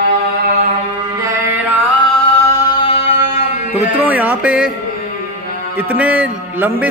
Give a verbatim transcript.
तो मित्रों यहाँ पे इतने लंबे